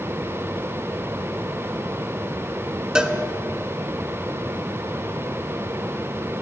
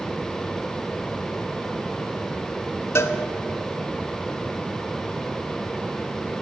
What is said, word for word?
(no speech)